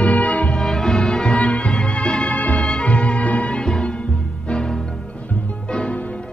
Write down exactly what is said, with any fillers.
(no speech)